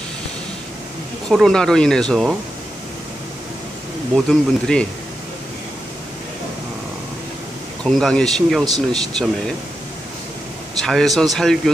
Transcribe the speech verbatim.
코로나로 인해서 모든 분들이 건강에 신경 쓰는 시점에 자외선 살균